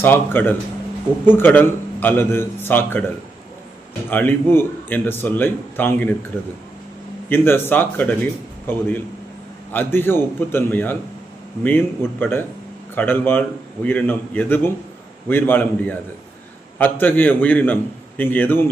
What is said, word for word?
சாக்கடல், உப்பு கடல் அல்லது சாக்கடல் அழிவு என்ற சொல்லை தாங்கி நிற்கிறது. இந்த சாக்கடலில் பகுதியில் அதிக உப்புத்தன்மையால் மீன் உட்பட கடல்வாழ் உயிரினம் எதுவும் உயிர் வாழ முடியாது. அத்தகைய உயிரினம் இங்கு எதுவும்